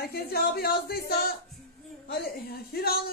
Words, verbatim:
Herkes cevabı yazdıysa hadi Hira'nın